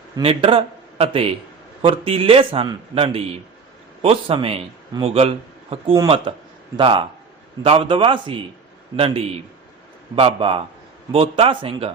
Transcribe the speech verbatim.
ਨਿਡਰ ਅਤੇ ਫੁਰਤੀਲੇ ਸਨ ਡੰਡੀ। ਉਸ ਸਮੇਂ ਮੁਗਲ ਹਕੂਮਤ ਦਾ ਦਬਦਬਾ ਸੀ ਡੰਡੀ। ਬਾਬਾ ਬੋਤਾ ਸਿੰਘ